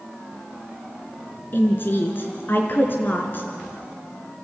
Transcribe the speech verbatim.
Indeed, I could not.